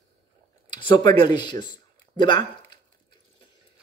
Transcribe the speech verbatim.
Super delicious. Diba?